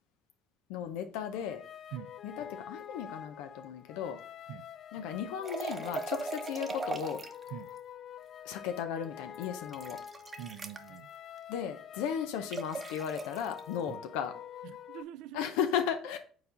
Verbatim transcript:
のネタで、うん、ネタっていうかアニメかなんかやと思うんだけど、うん、なんか日本人は直接言うことを避けたがるみたいな、イエスノーを、うんうんうん、で前処しますって言われたらノーとか